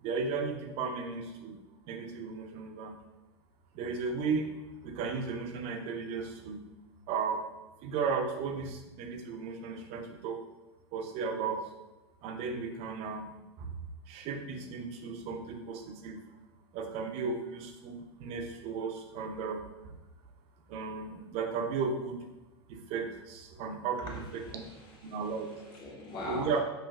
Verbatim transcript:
There are usually deeper meanings to negative emotions, and there is a way we can use emotional intelligence to uh, figure out what this negative emotion is trying to talk or say about, and then we can uh, shape it into something positive that can be of usefulness to us, and uh, um, that can be of good effects and have good effect on our lives. So Wow. yeah,